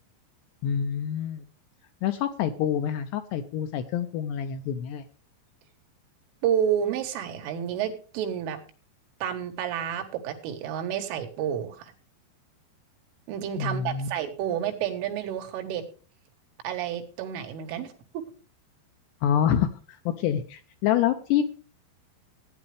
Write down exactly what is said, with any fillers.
อืมแล้วชอบใส่ปูไหมคะชอบใส่ปูใส่เครื่องปรุงอะไรอย่างอื่นไหมเอ่ยปูไม่ใส่ค่ะจริงๆก็กินแบบตำปลาร้าปกติแต่ว่าไม่ใส่ปูค่ะจริงๆอืทำแบบใส่มปูไม่เป็นด้วยไม่รู้เขาเด็ดอะไรตรงไหนเหมือนกัน อ๋อโอเคแล้วแล้วที่